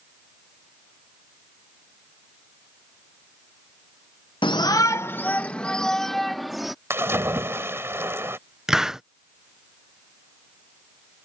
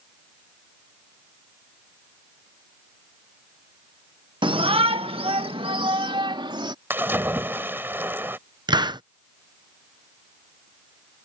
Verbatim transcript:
(no speech)